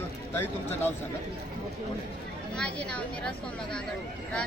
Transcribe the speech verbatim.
ताई तुमचं नाव सांगा. माझे नाव मीरा सोमगागड.